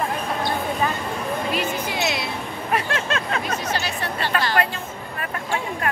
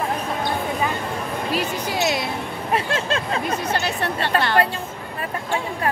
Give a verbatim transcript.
Busy siya eh. Busy siya kay Santa Claus. Natakpan yung, natakpan yung